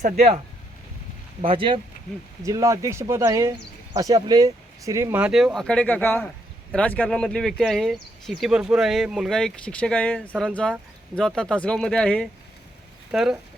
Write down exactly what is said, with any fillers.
सध्या भाजप जिल्हा अध्यक्षपद आहे असे आपले श्री महादेव आखाडे काका राजकारणामधली व्यक्ती आहे. शेती भरपूर आहे, मुलगा एक शिक्षक आहे सरांचा जो आता तासगावमध्ये आहे. तर